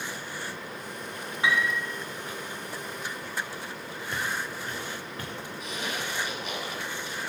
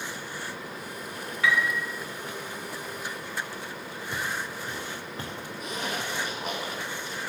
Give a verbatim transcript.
(no speech)